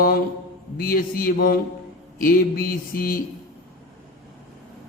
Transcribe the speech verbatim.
BSc এবং ABC